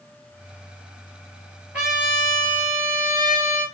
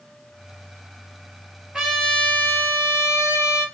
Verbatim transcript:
(no speech)